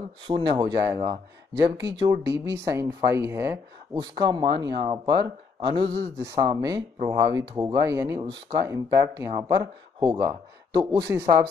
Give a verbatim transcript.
शून्य हो जाएगा, जबकि जो डी बी साइन फाई है उसका मान यहाँ पर अनुदिश दिशा में प्रभावित होगा, यानी उसका इम्पैक्ट यहाँ पर होगा। तो उस हिसाब